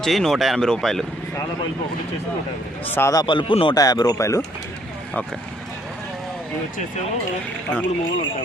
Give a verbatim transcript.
వచ్చి నూట ఎనభై రూపాయలు. సాదా పలుపు నూట యాభై రూపాయలు. ఓకే.